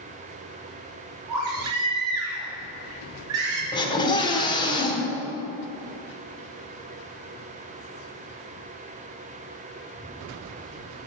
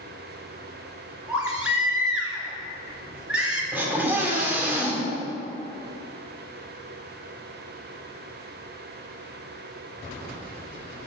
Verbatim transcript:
(no speech)